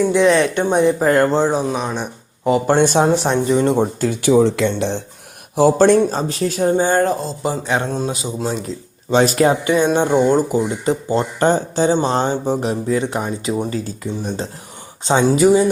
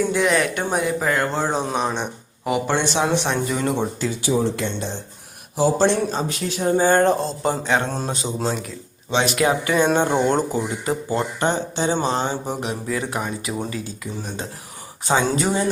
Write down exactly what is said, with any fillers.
ഇതിൻ്റെ ഏറ്റവും വലിയ പിഴവുകളൊന്നാണ് ഓപ്പണിംഗ് സ്ഥാനം സഞ്ജുവിന് തിരിച്ചു കൊടുക്കേണ്ടത്. ഓപ്പണിംഗ് അഭിഷേക് ശർമ്മയുടെ ഒപ്പം ഇറങ്ങുന്ന ശുഭ്മാൻ ഗിൽ വൈസ് ക്യാപ്റ്റൻ എന്ന റോൾ കൊടുത്ത് പൊട്ടത്തരമാണ് ഇപ്പോൾ ഗംഭീർ കാണിച്ചുകൊണ്ടിരിക്കുന്നത്. സഞ്ജു എന്ന